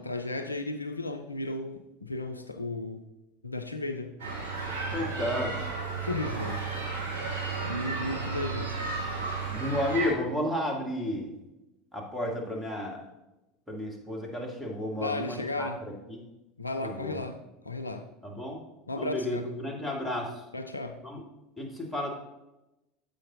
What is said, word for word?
tragédia e vira o vilão, vira o, vira o, o, o Darth Vader. Coitado. Meu amigo, vou lá abrir a porta pra minha, pra minha esposa, que ela chegou, uma, uma chácara aqui. Vai lá, corre lá, corre lá. Tá bom? Um então, beleza. Um grande abraço. Tchau, tchau. Então, a gente se fala